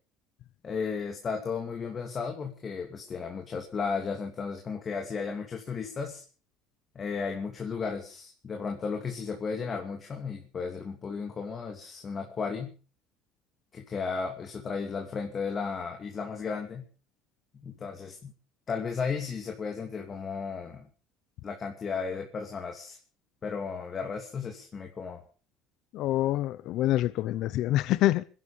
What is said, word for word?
Eh, está todo muy bien pensado porque pues tiene muchas playas, entonces como que así haya muchos turistas, eh, hay muchos lugares. De pronto lo que sí se puede llenar mucho y puede ser un poco incómodo es un acuario que queda, es otra isla al frente de la isla más grande. Entonces, tal vez ahí sí se puede sentir como la cantidad de personas, pero de restos es muy cómodo. Oh, buena recomendación.